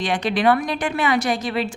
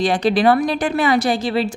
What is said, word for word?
कि डिनोमिनेटर में आ जाएगी विड्थ